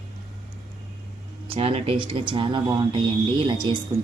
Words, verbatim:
చాలా టేస్ట్గా చాలా బాగుంటాయండి ఇలా చేసుకుంటే.